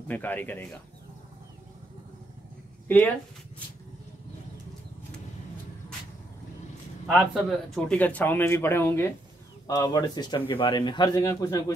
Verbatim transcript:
में कार्य करेगा। क्लियर? आप सब छोटी कक्षाओं में भी पढ़े होंगे वर्ड सिस्टम के बारे में, हर जगह कुछ ना कुछ